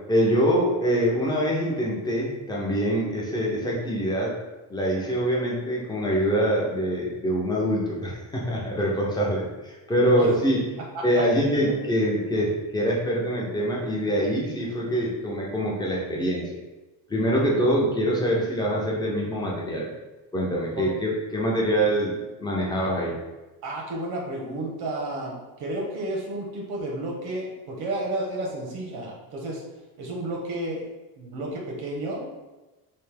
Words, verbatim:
Eh, yo eh, una vez intenté también ese, esa actividad, la hice obviamente con ayuda de, de un adulto responsable, pero sí, eh, alguien que, que, que, que era experto en el tema y de ahí sí fue que tomé como que la experiencia. Primero que todo, quiero saber si la vas a hacer del mismo material. Cuéntame, ¿qué, qué, qué material manejabas ahí? Ah, qué buena pregunta. Creo que es un tipo de bloque, porque era, era, era sencilla. Entonces, es un bloque, bloque pequeño